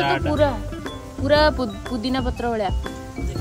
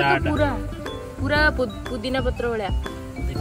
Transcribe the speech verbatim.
पूरा पूरा पुदीना पत्र भलिया।